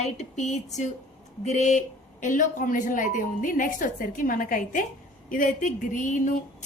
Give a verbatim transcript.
Light peach grey yellow combination లో అయితే ఉంది. నెక్స్ట్ వచ్చేసరికి మనకైతే ఇదైతే గ్రీన్